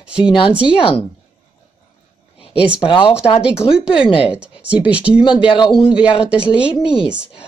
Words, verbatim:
finanzieren. Es braucht auch die Krüppel nicht. Sie bestimmen, wer ein unwertes Leben ist.